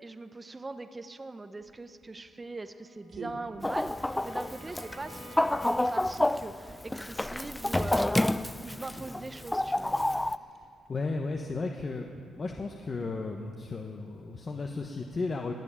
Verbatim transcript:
Et je me pose souvent des questions en mode est-ce que ce que je fais, est-ce que c'est bien ou mal? Mais d'un côté, j'ai pas ce truc de pratique excessive où, euh, où je m'impose des choses, tu vois. Ouais, ouais, c'est vrai que moi je pense que euh, sur, au sein de la société, la,